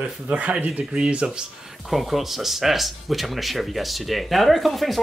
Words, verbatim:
with a variety of degrees of quote unquote success, which I'm going to share with you guys today. Now, there are a couple things